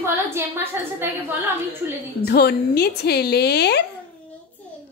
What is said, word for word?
বলো জেম্মার সাথে সাথে আগে বলো, আমি ছুলে দিই। ধন্যী ছেলে